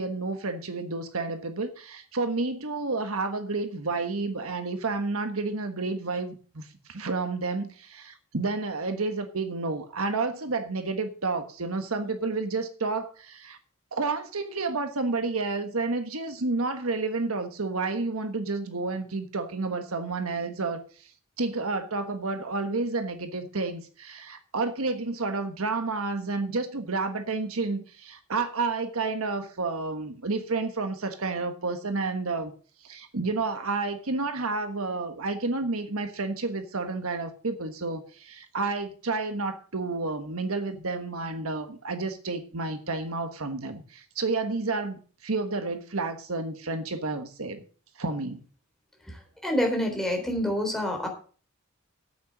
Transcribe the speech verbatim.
and no friendship with those kind of people. For me to have a great vibe, and if I'm not getting a great vibe f- from them, then uh, it is a big no. And also that negative talks, you know, some people will just talk constantly about somebody else, and it's just not relevant. Also, why you want to just go and keep talking about someone else, or think, uh, talk about always the negative things, or creating sort of dramas and just to grab attention. I, I kind of um, refrain from such kind of person, and uh, you know, I cannot have, uh, I cannot make my friendship with certain kind of people. So I try not to uh, mingle with them, and uh, I just take my time out from them. So yeah, these are few of the red flags in friendship, I would say, for me. Yeah, definitely. I think those are